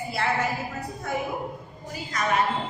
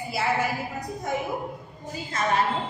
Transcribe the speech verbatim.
શિયાળ બાઈને પણ શું થયું પૂરી ખાવાનું